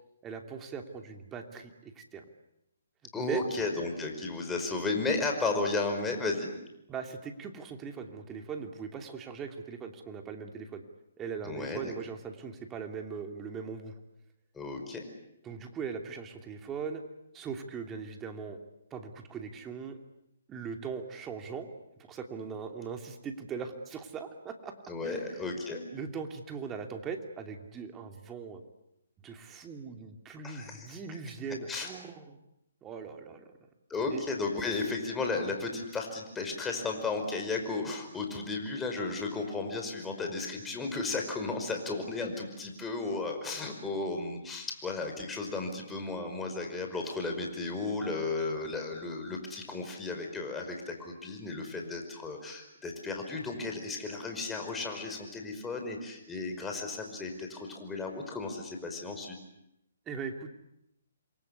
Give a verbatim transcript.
Elle a pensé à prendre une batterie externe. Mais OK, donc heu, qui vous a sauvé. Mais ah pardon, il y a un mais, vas-y. bah, c'était que pour son téléphone. Mon téléphone ne pouvait pas se recharger avec son téléphone parce qu'on n'a pas le même téléphone. Elle, elle a un Ouais, iPhone et moi j'ai un d'accord. Samsung, c'est pas la même, heu, le même embout. OK. Donc du coup, elle a pu charger son téléphone, sauf que, bien évidemment, pas beaucoup de connexion, le temps changeant, c'est pour ça qu'on en a on a insisté tout à l'heure sur ça. Ouais, OK. Le temps qui tourne à la tempête avec des un vent, de fou, une pluie diluvienne. Oh là là là là OK, et donc oui, effectivement, la la petite partie de pêche très sympa en kayak au au tout début, là, je je comprends bien, suivant ta description, que ça commence à tourner un tout petit peu au, heu, au, mmh, voilà, quelque chose d'un petit peu moins moins agréable entre la météo, le la le le petit conflit avec, heu, avec ta copine et le fait d'être, heu, d'être perdu. Donc elle est-ce qu'elle a réussi à recharger son téléphone et et grâce à ça, vous avez peut-être retrouvé la route? Comment ça s'est passé ensuite? et bah, écoute